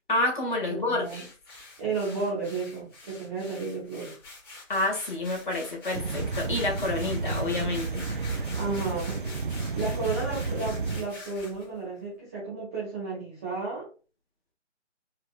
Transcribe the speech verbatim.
Ah, como en los bordes. En los bordes, eso, que tenga salir de flores. Ah, sí, me parece perfecto. Y la coronita, obviamente. Ajá. La corona la, la, la podemos mandar a hacer que sea como personalizada